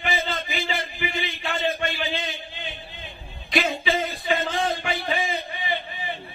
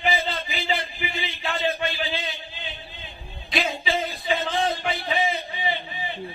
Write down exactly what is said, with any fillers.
पैदा थींदड़ बिजली काॾे पई वञे, कंहिं ते इस्तेमाल पई थिए।